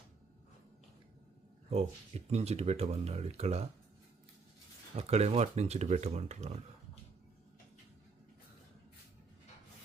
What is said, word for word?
ఓ ఇటు నుంచి ఇటు పెట్టమన్నాడు ఇక్కడ, అక్కడేమో అటు నుంచి ఇటు పెట్టమంటున్నాడు.